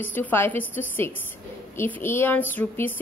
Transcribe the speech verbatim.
is to five is to six. If A earns rupees